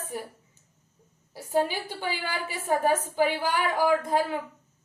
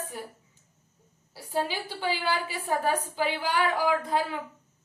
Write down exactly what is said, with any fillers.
संयुक्त परिवार के सदस्य परिवार और धर्म